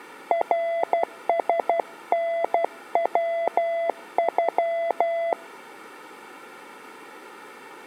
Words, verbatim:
(no speech)